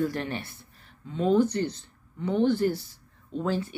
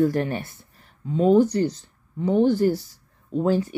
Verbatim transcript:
wilderness. Moses, Moses went